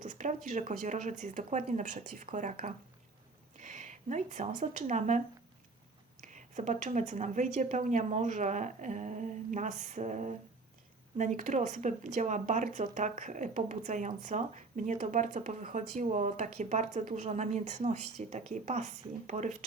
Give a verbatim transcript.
To sprawdzi, że koziorożec jest dokładnie naprzeciwko raka. No i co? Zaczynamy. Zobaczymy, co nam wyjdzie. Pełnia może y, nas, y, na niektóre osoby działa bardzo tak pobudzająco. Mnie to bardzo powychodziło, takie bardzo dużo namiętności, takiej pasji, porywczości.